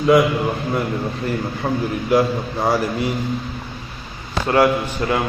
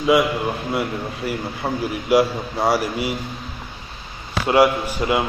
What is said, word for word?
Bismillahirrahmanirrahim. Elhamdülillahi Rabbil alemin. Salatu vesselamu